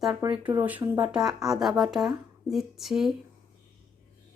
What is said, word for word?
তারপর একটু রসুন বাটা, আদা বাটা দিচ্ছি।